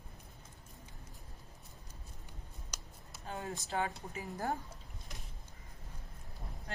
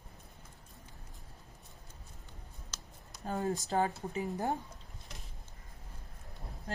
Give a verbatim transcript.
I will start putting the